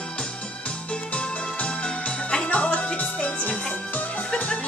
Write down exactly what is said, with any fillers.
I know what it states.